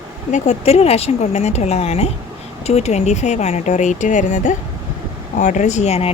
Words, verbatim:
ഇതൊക്കെ ഒത്തിരി പ്രാവശ്യം കൊണ്ടുവന്നിട്ടുള്ളതാണ്. ടു ട്വൻറ്റി ഫൈവ് ആണ് കേട്ടോ റേറ്റ് വരുന്നത്. ഓർഡർ ചെയ്യാനായിട്ട്